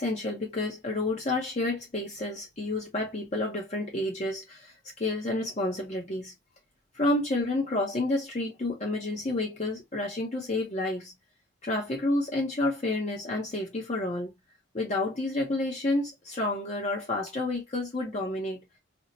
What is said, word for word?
essential because roads are shared spaces used by people of different ages, skills, and responsibilities. From children crossing the street to emergency vehicles rushing to save lives, traffic rules ensure fairness and safety for all. Without these regulations, stronger or faster vehicles would dominate,